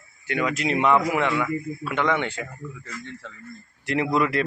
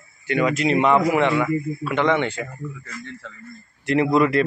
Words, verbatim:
जेनेबा दिनै मा बुंगोन आरोना खोन्थालाय आंनो एसे दिनै गुरुदेब